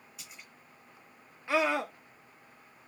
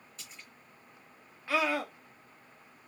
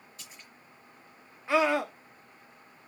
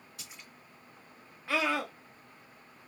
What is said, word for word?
(no speech)